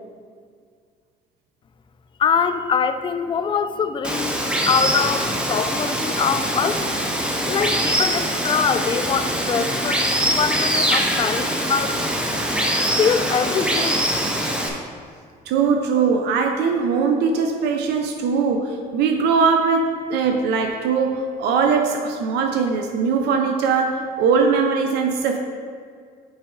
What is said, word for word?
And I think home also brings out of soft version of us. Like people extra, they want stress, but one minute of silent environment steals everything. True, true. I think home teaches patience too. We grow up with it, like to all its small changes, new furniture, old memories, and shift.